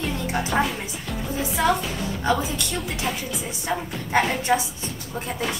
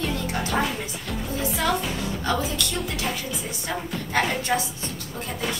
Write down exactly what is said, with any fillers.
unique autonomous with a self uh, with a cube detection system that adjusts to look at the